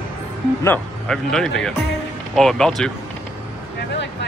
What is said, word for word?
No, I haven't done anything yet. Oh, I'm about to.